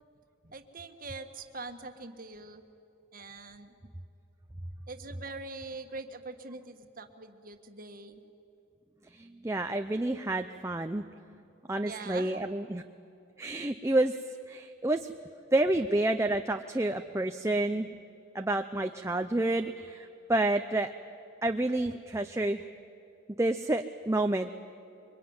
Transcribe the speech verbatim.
I think it's fun talking to you, and it's a very great opportunity to talk with you today. Yeah, I really had fun. Yeah. Honestly, I mean, it was it was very rare that I talked to a person about my childhood, but uh, I really treasure this uh, moment